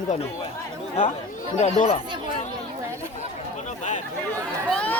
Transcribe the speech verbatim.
Bukan ni. Ha? Sudah dua lah.